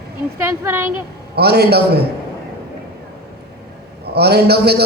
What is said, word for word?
Instance बनाएंगे। On end of है, on end of है तो